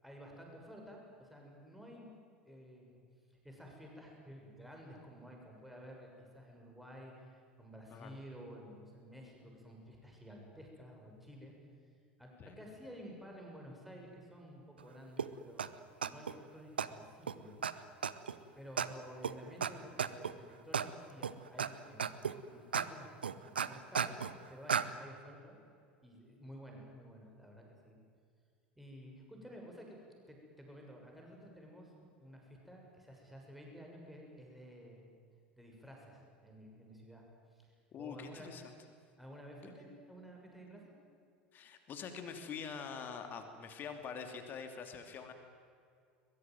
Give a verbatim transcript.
hay bastante oferta, o sea, no hay eh, esas fiestas grandes como hay, como puede haber quizás en Uruguay, o en Brasil, Ajá. o en, no sé, en México, que son fiestas gigantescas, o en Chile. Acá sí hay un par en Buenos Aires que son un poco grandes, pero no hay sectores así. Pero el ambiente de sectores sí hay, pero hay, hay oferta y muy buena, muy buena, la verdad que sí. Y escúchame, vos sabés que te, te comento, acá nosotros tenemos una fiesta que se hace ya hace veinte años que es de, de disfraces en mi, en mi ciudad. Uh, qué interesante. ¿Alguna vez fuiste a una fiesta de disfraces? Vos sabés que me fui a, a- me fui a un par de fiestas de disfraces, me fui a una